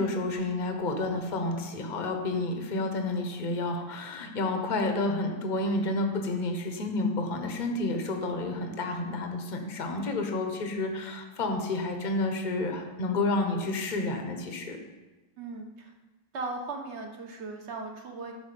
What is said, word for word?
这个时候是应该果断的放弃好，要比你非要在那里学要要快乐很多，因为真的不仅仅是心情不好，你的身体也受到了一个很大很大的损伤。这个时候其实放弃还真的是能够让你去释然的，其实。嗯，到后面就是像我出国